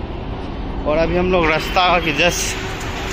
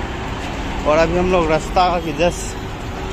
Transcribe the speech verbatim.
और अभी हम लोग रास्ता की जस्ट